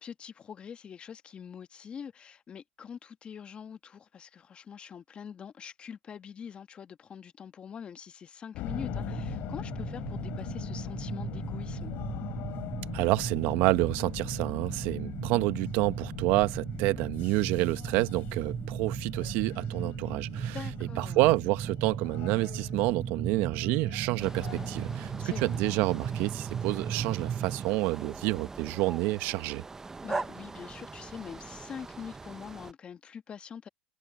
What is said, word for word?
petits progrès, c'est quelque chose qui me motive, mais quand tout est urgent autour, parce que franchement, je suis en plein dedans, je culpabilise, hein, tu vois, de prendre du temps pour moi, même si c'est cinq minutes, hein. Comment je peux faire pour dépasser ce sentiment d'égoïsme? Alors c'est normal de ressentir ça, hein. C'est prendre du temps pour toi, ça t'aide à mieux gérer le stress, donc euh, profite aussi à ton entourage. Et D'accord, parfois, voir ce temps comme un investissement dans ton énergie change la perspective. Est-ce que c'est tu as vrai. déjà remarqué si ces pauses changent la façon euh, de vivre tes journées chargées? Bah oui, bien sûr, tu sais, même cinq minutes pour moi me rendent quand même plus patiente.